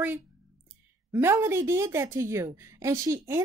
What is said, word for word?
Melody did that to you, and she